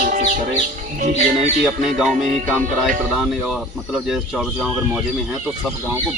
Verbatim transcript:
कोशिश करें। ये नहीं कि अपने गांव में ही काम कराए प्रधान, और मतलब जैसे चौबीस गांव अगर मौजे में हैं तो सब गांव को